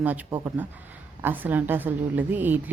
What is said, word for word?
మర్చిపోకుండా. అసలు అంటే అసలు చూడలేదు. ఈ ఇడ్లీ